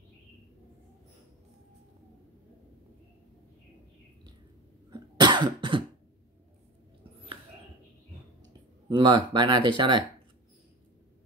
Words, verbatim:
Rồi bài này thì sao đây?